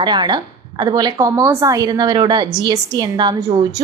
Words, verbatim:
ആരാണ്. അതുപോലെ commerce ആയിരുന്നവരോട് G S T എന്താന്ന് ചോദിച്ചു.